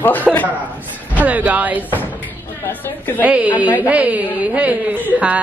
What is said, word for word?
Hello guys. Hey, right hey, hey. Hi.